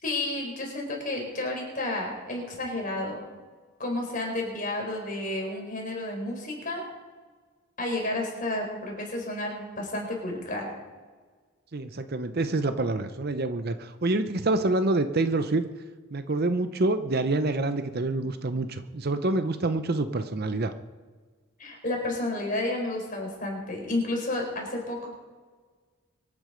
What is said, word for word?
Sí, yo siento que ya ahorita es exagerado cómo se han desviado de un género de música a llegar hasta, por veces, sonar bastante vulgar. Sí, exactamente, esa es la palabra, suena ya vulgar. Oye, ahorita que estabas hablando de Taylor Swift, me acordé mucho de Ariana Grande, que también me gusta mucho, y sobre todo me gusta mucho su personalidad. La personalidad de ella me gusta bastante. Incluso hace poco